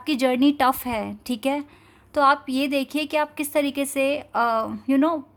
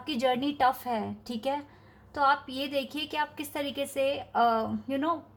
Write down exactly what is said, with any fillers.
आपकी journey tough है, ठीक है, तो आप ये देखिए कि आप किस तरीके से यू नो